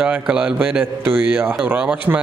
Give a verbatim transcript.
aika lailla vedetty ja seuraavaksi mä